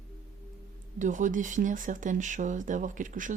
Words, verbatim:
de redéfinir certaines choses, d'avoir quelque chose